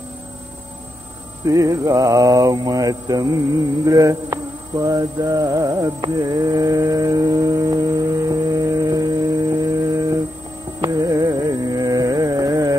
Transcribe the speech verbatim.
Shriramchandra पदाब्जे